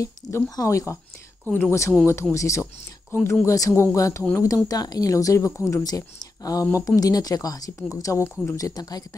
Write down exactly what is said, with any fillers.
dum hawi ko khongdrum ga sangong ga thong si so khongdrum ga sangong ga thong no gidong ta ini lojari ba khongdrum se mapum dinatre ko si pung kang chawo khongdrum se tangkai